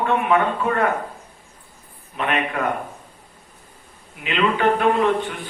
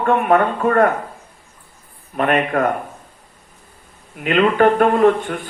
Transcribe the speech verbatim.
మనం కూడా మన యొక్క నిలువుటద్దములో చూసు